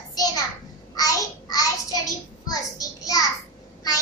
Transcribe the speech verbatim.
Sena. I I study first class. My